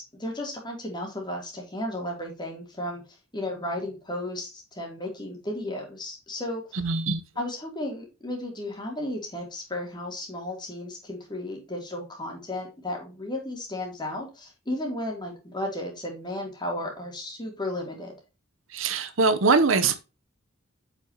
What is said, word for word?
there just aren't enough of us to handle everything from, you know, writing posts to making videos. So Mhm. I was hoping maybe do you have any tips for how small teams can create digital content that really stands out, even when like budgets and manpower are super limited? Well, one way